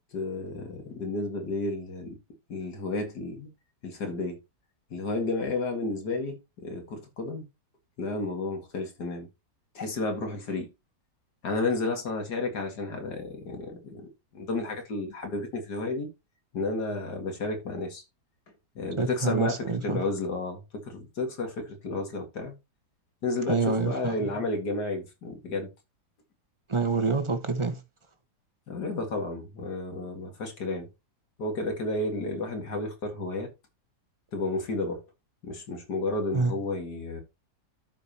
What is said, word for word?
بالنسبة لل- للهوايات ال- الفردية. الهواية الجماعية بقى بالنسبة لي آه، كرة القدم. لا، الموضوع مختلف تماما. تحس بقى بروح الفريق. أنا بنزل أصلا أشارك علشان هذا يعني من ضمن الحاجات اللي حببتني في الهواية دي إن أنا بشارك مع ناس. آه، بتكسر بقى الحماس فكرة أيوة. العزلة، اه بتكر- بتكسر فكرة العزلة وبتاع. تنزل بقى أيوة تشوف أيوة بقى فاهم. العمل الجماعي بجد. أيوة رياضة وكده. رياضة طبعا، آه، ما فيهاش كلام. هو كده كده ايه ال- الواحد بيحاول يختار هوايات تبقى مفيدة برضه، مش مش مجرد إن هو ي-